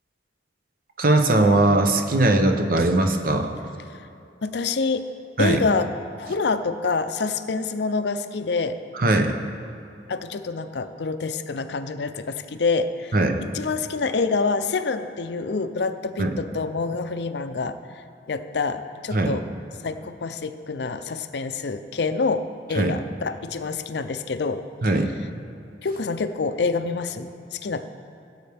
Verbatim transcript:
かなさんは好きな映画とかありますか？私、はい。映画、ホラーとかサスペンスものが好きで、はい。あとちょっとなんかグロテスクな感じのやつが好きで、はい。一番好きな映画はセブンっていうブラッド・ピットはい。とモーガン・フリーマンがやったちょっはい。とサイコパシックなサスペンス系の映画はい。が一番好きなんですけど、はい。京香さん結構映画見ます？好きな